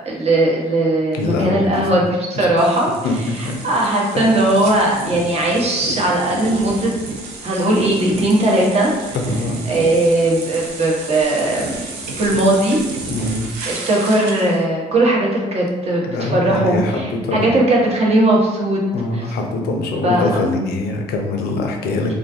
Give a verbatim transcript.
ل لمكان القهوة دي بصراحة، حاسة إن هو يعني عايش على الأقل لمدة هنقول إيه دقيقتين تلاتة آآ ف ف في الماضي، افتكر كل حاجات اللي كانت بتفرحه، يعني حاجات حدوتة اللي كانت بتخلّيه مبسوط. إمم، حدوتة مشوّقة ف خلّيني أكمّل أحكيها لِك.